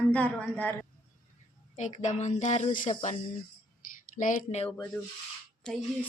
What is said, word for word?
અંધારું અંધારું એકદમ અંધારું છે, પણ લાઈટ ને એવું બધું થઈ ગયું